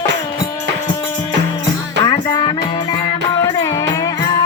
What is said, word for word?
(no speech)